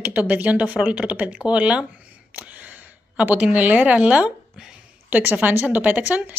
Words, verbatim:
και των παιδιών το αφρόλυτρο το παιδικό, αλλά από την Ελέρα, αλλά το εξαφάνισαν, το πέταξαν.